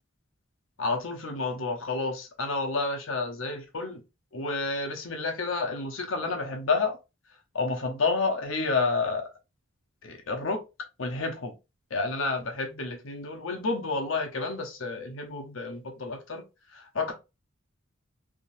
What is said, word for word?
على طول في الموضوع خلاص. انا والله يا باشا زي الفل، وبسم الله كده. الموسيقى اللي انا بحبها او بفضلها هي الروك والهيب هوب. يعني انا بحب الاتنين دول، والبوب والله كمان، بس الهيب هوب مفضل اكتر. رق-